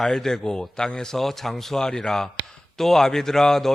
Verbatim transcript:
잘 되고 땅에서 장수하리라. 또 아비들아, 너